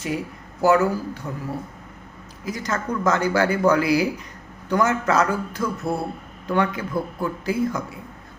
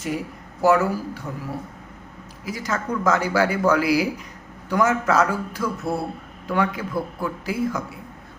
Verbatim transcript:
হচ্ছে পরম ধর্ম। এই যে ঠাকুর বারে বারে বলে তোমার প্রারব্ধ ভোগ তোমাকে ভোগ করতেই হবে,